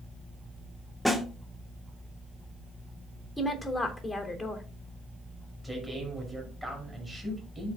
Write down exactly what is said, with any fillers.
He meant to lock the outer door. Take aim with your gun and shoot in